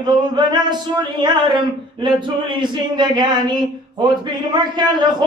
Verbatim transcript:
دڵ بە ناسۆلی یارم لە تووری زیندەگانی خۆت بیر مەکە لە